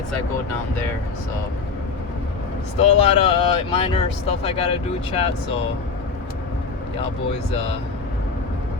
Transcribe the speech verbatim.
that go down there. So still a lot of uh, minor stuff I gotta do, chat. So y'all boys uh